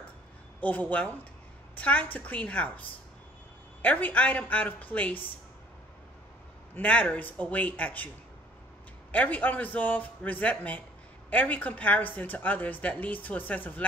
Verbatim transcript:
Overwhelmed? Time to clean house. Every item out of place natters away at you. Every unresolved resentment, every comparison to others that leads to a sense of lack